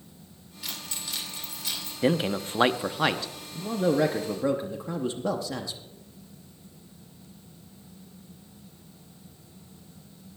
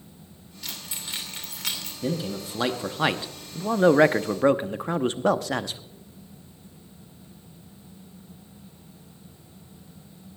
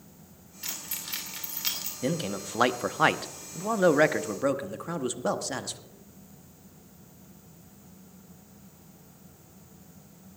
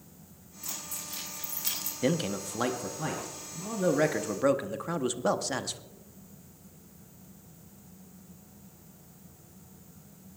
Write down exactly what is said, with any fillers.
Then came a flight for height, and while no records were broken, the crowd was well satisfied.